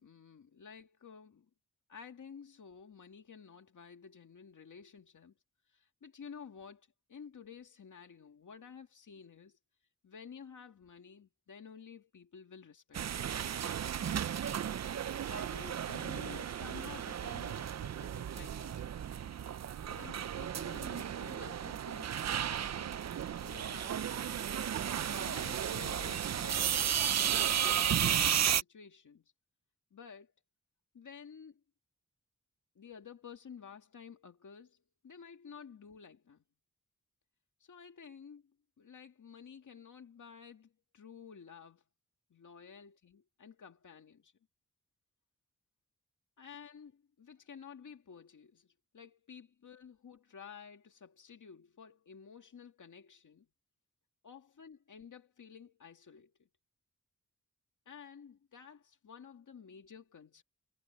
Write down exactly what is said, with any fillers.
Mm, like, um, I think so. Money cannot buy the genuine relationships. But you know what? In today's scenario, what I have seen is when you have money, then only people will respect you. Like, if I'm not wrong, like, in order to convince uh, someone to respect you, you have to provide certain situations. But when the other person vast time occurs, they might not do like that. So I think like money cannot buy the true love, loyalty, and companionship, and which cannot be purchased. Like people who try to substitute for emotional connection often end up feeling isolated. And that's one of the major concerns.